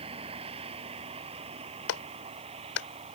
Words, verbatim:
(no speech)